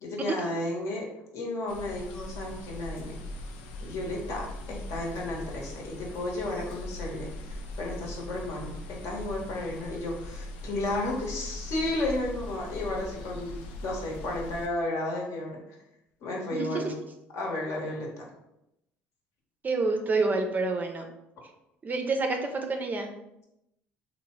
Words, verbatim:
Huh, Ya mhm. dengue y mi mamá me dijo: "¿Sabes qué, Nohemi? Violeta está en Canal trece y te puedo llevar a conocerle, pero está súper mal. ¿Estás igual para irnos?". Y yo: "Claro que sí", le dije a mi mamá. Y bueno, así con, no sé, cuarenta grados de fiebre, me fui igual a ver la Violeta. Qué gusto igual, pero bueno. Vi ¿ya sacaste foto con ella?